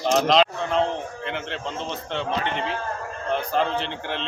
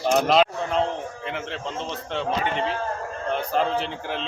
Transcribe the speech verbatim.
ನಾಳೆ ಕೂಡ ನಾವು ಏನಂದರೆ ಬಂದೋಬಸ್ತ್ ಮಾಡಿದ್ದೀವಿ. ಸಾರ್ವಜನಿಕರಲ್ಲಿ